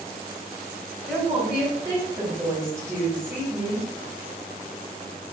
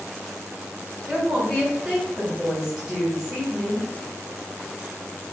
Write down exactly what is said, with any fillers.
There won't be a thing for the boys to do this evening.